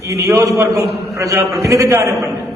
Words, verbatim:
ఈ నియోజకవర్గం ప్రజా ప్రతినిధి కానివ్వండి,